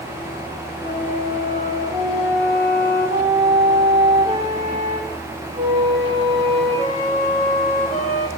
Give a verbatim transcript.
(no speech)